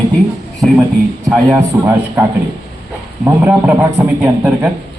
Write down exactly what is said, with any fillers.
श्रीमती छाया सुभाष काकडे मुंब्रा प्रभाग समिती अंतर्गत